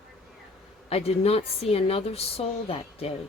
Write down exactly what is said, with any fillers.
I did not see another soul that day.